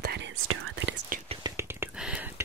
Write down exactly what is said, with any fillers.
That is true. That is true.